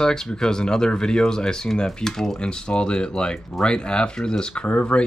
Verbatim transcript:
Because in other videos I've seen that people installed it like right after this curve right